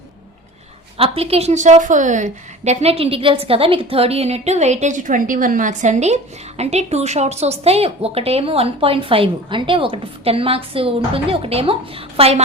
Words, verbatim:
Applications of definite integrals కదా మీకు third unit, weightage twenty one marks అండి. అంటే టూ షార్ట్స్ వస్తాయి, ఒకటేమో వన్ పాయింట్ ఫైవ్ అంటే ఒకటి టెన్ మార్క్స్ ఉంటుంది, ఒకటేమో ఫైవ్